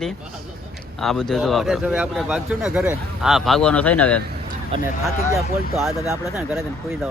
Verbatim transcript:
આ બધું તો આપણે આપણે ભાગશું ને ઘરે. હા ભાગવાનો થાય ને હવે. અને થાકી ગયા પોલ તો આજ હવે આપણે છે ને ઘરે જઈને સુઈ જવાનું.